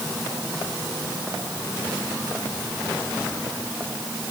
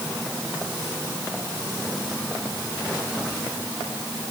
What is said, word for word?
(no speech)